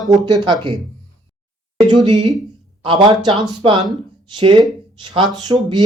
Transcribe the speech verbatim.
করতে থাকে। যদি আবার চান্স পান সে সাতশো বিয়ে